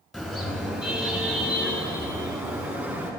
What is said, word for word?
(no speech)